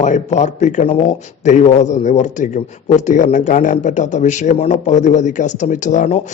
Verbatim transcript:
പാർപ്പിക്കണമോ ദൈവം അത് നിവർത്തിക്കും. പൂർത്തീകരണം കാണാൻ പറ്റാത്ത വിഷയമാണോ, പകുതി പതിക്ക് അസ്തമിച്ചതാണോ,